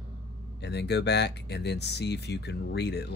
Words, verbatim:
and then go back and then see if you can read it